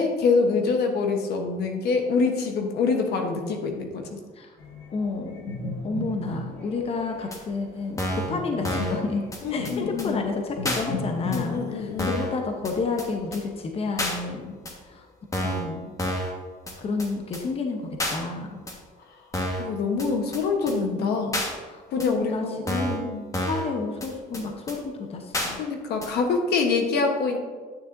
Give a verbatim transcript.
계속 의존해 버릴 수 없는 게 우리 지금 우리도 바로 느끼고 있는 거죠. 어, 어머나 우리가 같은 도파민 같은 거는 핸드폰 안에서 찾기도 하잖아. 그보다 더 거대하게 우리를 지배하는 어떤 그런 게 생기는 거겠다. 어, 너무 소름 돋는다. 그냥 우리가 지금 화에 웃어서 막 소름 돋았어. 그러니까 가볍게 얘기하고 있